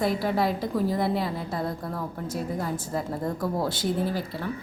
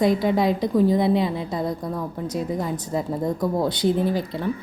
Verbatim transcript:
Excited ആയിട്ട് കുഞ്ഞു തന്നെയാണ് കേട്ടോ അതൊക്കെ ഒന്ന് ഓപ്പൺ ചെയ്ത് കാണിച്ചു തരുന്നത്. അതൊക്കെ വാഷ് ചെയ്തിന് വെക്കണം.